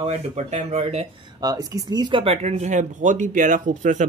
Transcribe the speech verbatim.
हुआ है, दुपट्टा एम्ब्रॉयड है। इसकी स्लीव का पैटर्न जो है बहुत ही प्यारा खूबसूरत सा